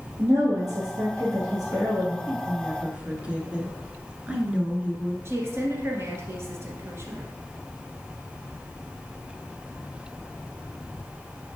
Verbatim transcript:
No one suspected that his barrel would never forgive it. I know you would. She extended her hand to the assistant